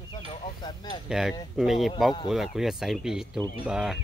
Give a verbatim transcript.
Dạ, mấy bó của là của sài bị tụ